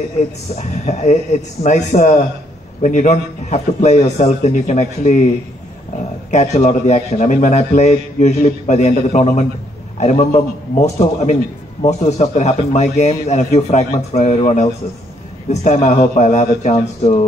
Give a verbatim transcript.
It's it's nicer when you don't have to play yourself, then you can actually uh, catch a lot of the action. I mean, when I played, usually by the end of the tournament, I remember most of, I mean, most of the stuff that happened in my games and a few fragments from everyone else's. This time I hope I'll have a chance to